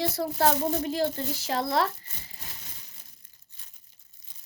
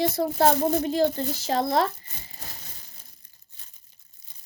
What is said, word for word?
Sınıflar bunu biliyordur inşallah.